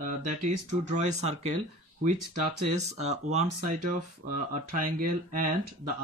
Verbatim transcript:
uh, that is to draw a circle which touches uh, one side of uh, a triangle and the